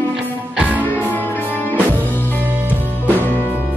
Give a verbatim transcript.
(no speech)